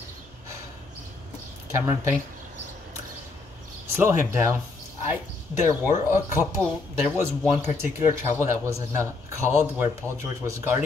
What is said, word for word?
Cameron Payne. Slow him down. I there were a couple. There was one particular travel that was not called where Paul George was guarding.